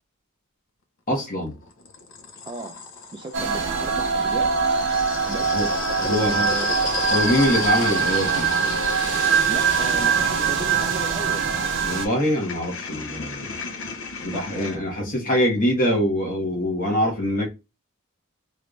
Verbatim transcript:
اصلا. اه، مسلسل اربع اجزاء بس. هو هو هو مين اللي اتعمل الاول فيه؟ لا، آه محمد ابو اللي اتعمل الاول. والله انا ما اعرفش ال- ده ح- لا، يعني انا حسيت حاجه جديده و... و... وانا اعرف ان هناك